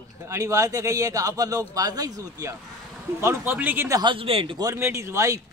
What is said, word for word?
And what they say, upper log bazai sutia. But public in the husband, government is wife.